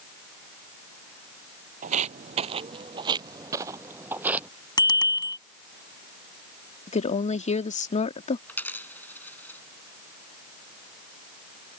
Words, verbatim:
I could only hear the snort of the